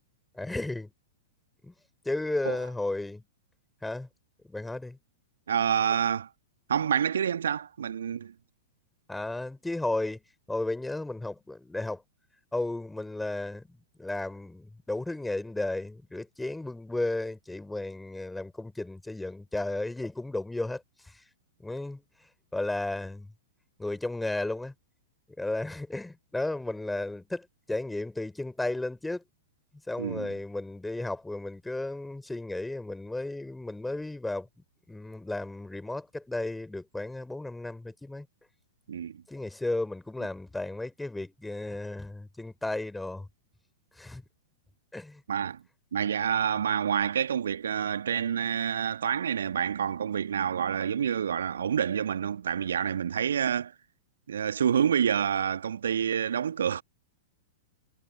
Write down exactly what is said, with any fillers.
À, chứ ờ, hồi hả, bạn hỏi đi. Ờ, không, bạn nói trước đi, không sao. Mình À, chứ hồi hồi bạn nhớ mình học đại học, ừ mình là làm đủ thứ nghề trên đời, rửa chén bưng bê chạy vàng, làm công trình xây dựng, trời ơi cái gì cũng đụng vô hết. Mới gọi là người trong nghề luôn á, gọi là đó, mình là thích trải nghiệm từ chân tay lên trước, ừ. xong rồi mình đi học rồi mình cứ suy nghĩ, rồi mình mới mình mới vào ừm, làm remote cách đây được khoảng bốn năm năm thôi chứ mấy. Ừ. Chứ ngày xưa mình cũng làm toàn mấy cái việc ờ, chân tay đồ. mà mà dạ, mà ngoài cái công việc ờ, trên ờ, toán này nè, bạn còn công việc nào gọi là giống như gọi là ổn định cho mình không? Tại vì dạo này mình thấy ờ, ờ, xu hướng bây giờ công ty đóng cửa.